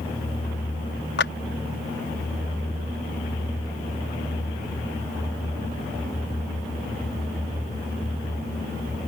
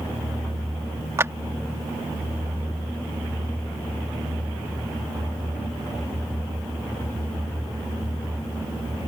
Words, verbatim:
(no speech)